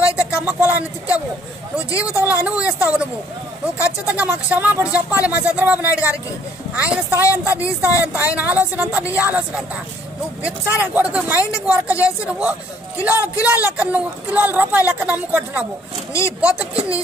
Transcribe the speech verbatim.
అయితే కమ్మ కులాన్ని తిట్టావు నువ్వు జీవితంలో అనుభవిస్తావు. నువ్వు నువ్వు ఖచ్చితంగా మాకు క్షమాపణ చెప్పాలి మా చంద్రబాబు నాయుడు గారికి. ఆయన స్థాయి అంతా నీ స్థాయి అంతా, ఆయన ఆలోచన అంతా నీ ఆలోచన అంతా. నువ్వు బిచ్చార కొడుకు మైండ్కి వర్క్ చేసి నువ్వు కిలోల కిలోల లెక్క నువ్వు కిలోల రూపాయల లెక్క నమ్ముకుంటున్నావు. నీ బతుకి నీ